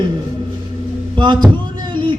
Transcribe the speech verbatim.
পাথরে